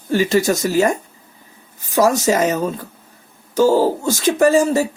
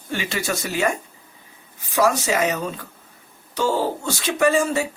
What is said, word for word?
Literature से लिया है, फ्रांस से आया है उनका। तो उसके पहले हम देखते